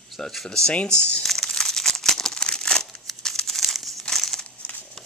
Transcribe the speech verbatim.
So that's for the Saints.